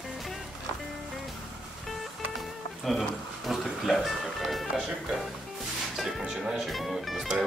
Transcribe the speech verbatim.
Ну, это просто клякса какая-то. Ошибка всех начинающих, ну, выстраивать